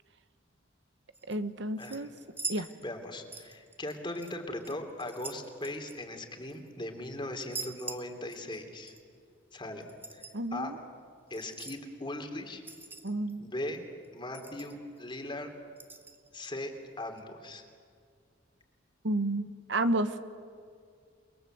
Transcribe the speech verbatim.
Entonces, ya. Veamos. ¿Qué actor interpretó a Ghostface en Scream de mil novecientos noventa y seis? Salen Ujú, A. Skeet Ulrich, ujú. B. Matthew Lillard, C. Ambos. Mm, Ambos.